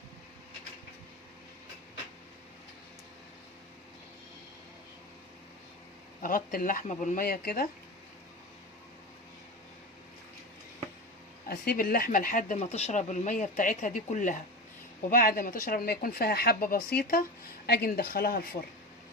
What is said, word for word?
اغطي اللحمه بالميه كده، اسيب اللحمه لحد ما تشرب الميه بتاعتها دي كلها، وبعد ما تشرب الميه يكون فيها حبه بسيطه اجي ندخلها الفرن.